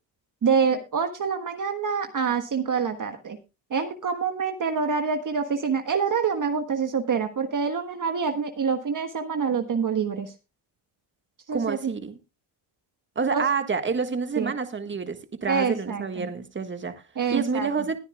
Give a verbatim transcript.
De ocho de la mañana a cinco de la tarde. Es comúnmente el horario aquí de oficina. El horario me gusta si supera, porque de lunes a viernes y los fines de semana lo tengo libres. ¿Cómo Entonces, así? O sea, os- ah, ya, en los fines de semana sí, son libres y trabajas de lunes a exacto, viernes, ya, ya, ya. Y es muy lejos exacto. de